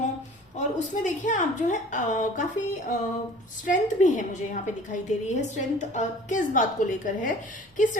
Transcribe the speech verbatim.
और उसमें देखिए आप जो है आ, काफी स्ट्रेंथ भी है मुझे यहाँ पे दिखाई दे रही है। स्ट्रेंथ किस बात को लेकर है कि